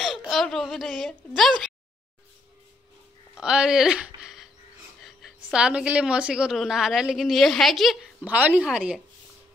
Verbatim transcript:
और रो भी रही है जब। और सानू के लिए मौसी को रोना आ रहा है, लेकिन ये है कि भाव नहीं खा रही है।